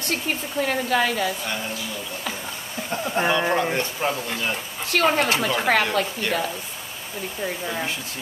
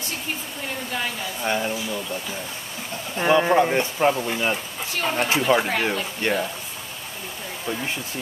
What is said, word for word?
She keeps it cleaner than Johnny does. I don't know about that. uh, well, probably, it's probably not, she won't have as much crap like he yeah. does. But you should see